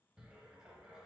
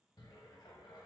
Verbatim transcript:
(no speech)